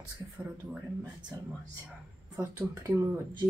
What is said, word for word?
che farò due ore e mezza al massimo. Ho fatto un primo giro